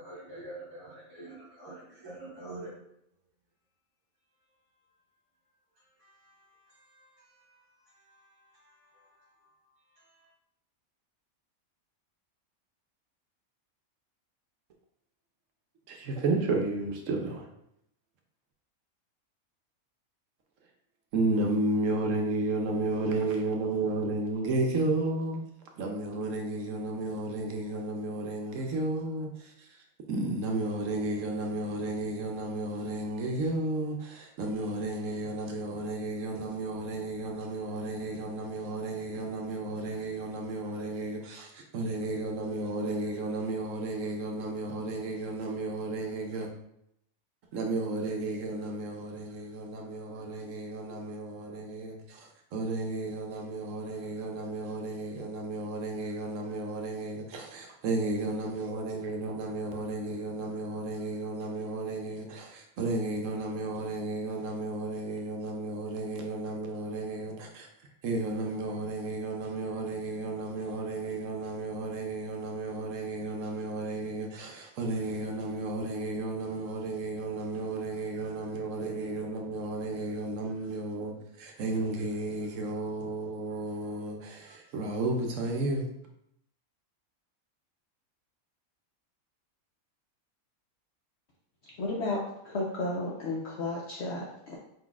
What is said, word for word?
mejore, que Dios lo mejore, que Dios lo mejore, que Dios lo mejore. Did you finish or are you still going? Namyo renge yo, namyo renge yo, namyo renge yo. Namyo renge yo, namyo renge yo, namyo renge yo. Namyo renge yo, namyo renge yo, namyo renge yo. Namyo renge yo, namyo renge yo, namyo renge yo, namyo renge yo, namyo renge yo, namyo renge yo, namyo renge yo. Renge yo, namyo renge yo, namyo renge yo, namyo renge yo, namyo renge yo. Namyo renge yo, namyo renge yo, namyo renge yo, namyo renge yo. Renge yo, namyo renge yo, namyo renge yo, namyo renge yo, namyo renge yo. Renge yo, namyo renge yo, namyo renge yo, namyo renge yo, namyo renge yo. Renge yo, namyo renge yo, namyo renge yo, namyo renge yo, namyo renge yo. Yo, namyo renge yo, namyo renge yo, namyo renge yo, namyo renge yo, namyo renge yo, namyo renge yo. Renge yo, namyo renge yo, namyo renge yo, namyo renge yo, namyo renge yo, namyo renge yo, namyo renge yo. Raoub, it's on you. What about Coco and Claudia?